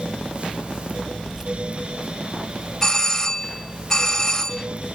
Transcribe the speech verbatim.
(no speech)